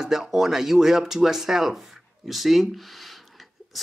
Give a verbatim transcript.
the honor, you helped yourself. You see?